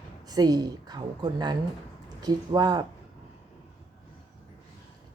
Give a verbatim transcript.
สี่เขาคนนั้นคิดว่า